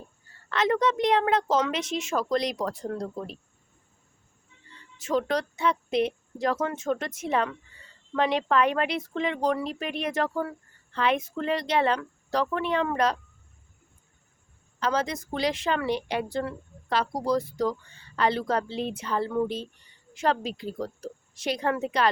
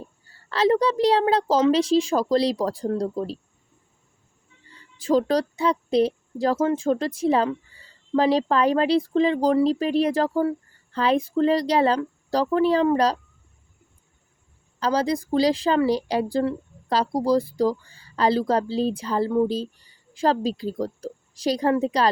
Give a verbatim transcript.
আলু কাবলি আমরা কম বেশি সকলেই পছন্দ করি। ছোট থাকতে যখন ছোট ছিলাম, মানে প্রাইমারি স্কুলের গণ্ডি পেরিয়ে যখন হাই স্কুলে গেলাম, তখনই আমরা আমাদের স্কুলের সামনে একজন কাকু বসতো, আলু কাবলি ঝালমুড়ি সব বিক্রি করতো। সেখান থেকে